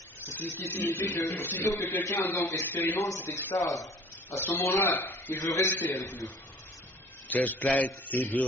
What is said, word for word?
Ce qui signifie que aussitôt que quelqu'un donc expérimente cette extase, à ce moment-là, il veut rester avec nous. Just like if you